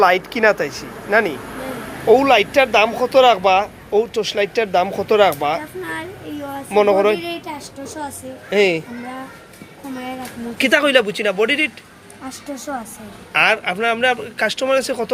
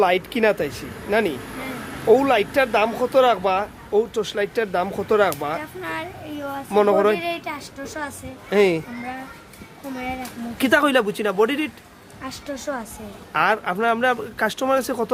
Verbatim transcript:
light কিনা তাইছি নানি ও লাইটটার দাম কত রাখবা ও টর্চ লাইটটার দাম কত রাখবা মনে করো আটশো আছে হ্যাঁ আমরা কমায় রাখমু কিটা কইলা বুঝি না বডি রেট আটশো আছে আর আপনার আমরা কাস্টমার আছে কত